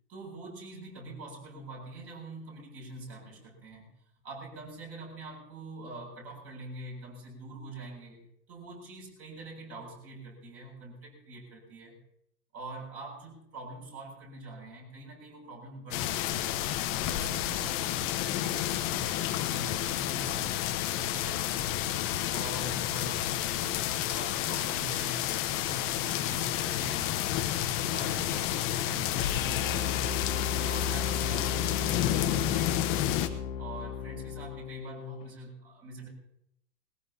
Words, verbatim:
तो वो चीज़ भी तभी पॉसिबल हो पाती है जब हम कम्युनिकेशन एस्टैब्लिश करते हैं। आप एकदम से अगर अपने आप को अ, कट ऑफ कर लेंगे, एकदम से दूर हो जाएँगे, तो वो चीज़ कई तरह के डाउट्स क्रिएट करती है, वो कॉन्फ्लिक्ट क्रिएट करती है और आप जो प्रॉब्लम सॉल्व करने जा रहे हैं, कहीं न कहीं वो प्रॉब्लम बढ़ और फ्रेंड्स के साथ भी कई बार बहुत मिस अ, मिस